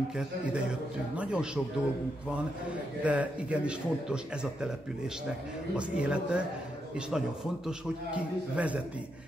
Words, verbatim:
Ide jöttünk, nagyon sok dolgunk van, de igenis fontos ez a településnek az élete, és nagyon fontos, hogy ki vezeti.